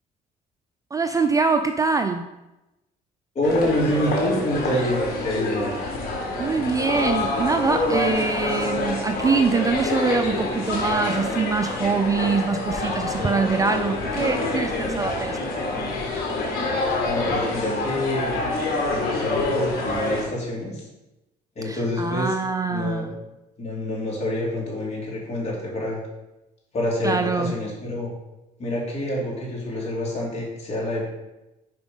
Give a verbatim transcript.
Hola Santiago, ¿qué tal? Hola, Luis, ¿cómo te ha ido? ¿Te ha ido? Muy bien, nada, eh, aquí intentando saber un poquito más, así más hobbies, más cositas así para el verano. ¿Tú qué, qué tienes pensado hacer este verano? Ah, pues a mí trabajo en las estaciones, entonces pues no, Ah, no, no, no sabría de pronto muy bien qué recomendarte para, para hacer en claro. vacaciones, pero mira que algo que yo suelo hacer bastante, sea la época.